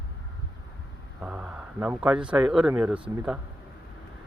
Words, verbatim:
아, 나뭇가지 사이 얼음이 얼었습니다.